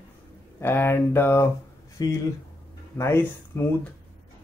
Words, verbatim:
and uh, feel nice, smooth.